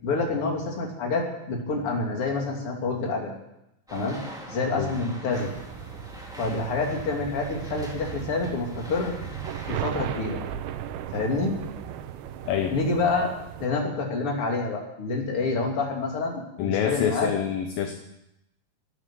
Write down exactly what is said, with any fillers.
بيقول لك ان هو بيستثمر في حاجات بتكون امنه، زي مثلا استثمارات طويله الاجل، تمام، زي الاسهم الممتازه. طيب الحاجات دي بتعمل الحاجات دي بتخلي في دخل ثابت ومستقر لفتره كبيره، فاهمني؟ ايوه. نيجي بقى اللي انا كنت بكلمك عليها بقى، اللي انت ايه، لو انت واحد مثلا اللي هي السياسه